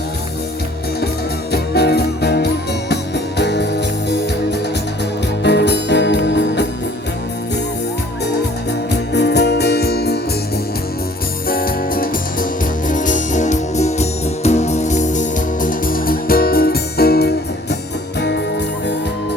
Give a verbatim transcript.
(no speech)